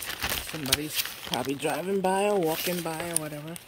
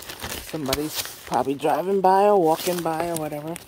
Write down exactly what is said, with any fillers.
Somebody's probably driving by or walking by or whatever.